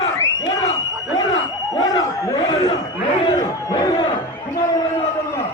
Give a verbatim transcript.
ஓடா ஓடா ஓடா ஓடா ஓடா